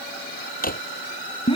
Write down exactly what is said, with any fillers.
(no speech)